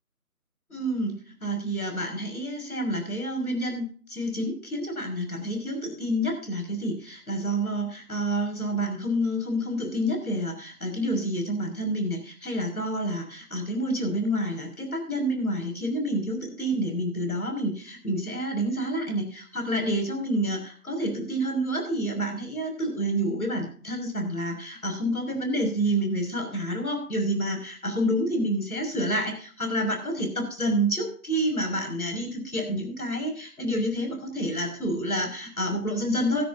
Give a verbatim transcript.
Ừm, ờ, thì, ờ, bạn hãy xem là cái, ơ, nguyên nhân ch chính khiến cho bạn, à, cảm thấy thiếu tự tin nhất là cái gì? Là do vo ờ, do bạn không, ơ, không không tự tin nhất về, ờ, ờ, cái điều gì ở trong bản thân mình này? Hay là do là, à, cái môi trường bên ngoài, là cái tác nhân bên ngoài khiến cho mình thiếu tự tin để mình từ đó mình mình sẽ đánh giá lại này? Hoặc là để cho mình, ờ, có thể tự tin hơn nữa thì, ờ, bạn hãy, ơ, tự, ờ, nhủ với bản thân rằng là, ờ, không có cái vấn đề gì mình phải sợ cả, đúng không? Điều gì mà, à, không đúng thì mình sẽ sửa lại. Hoặc là bạn có thể tập dần trước khi mà bạn, à, đi thực hiện những cái, ơ, điều như thế, bạn có thể là thử là, ờ, bộc lộ dần dần thôi.